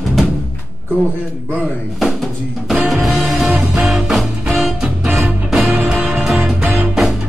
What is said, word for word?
Go ahead and burn, Jesus.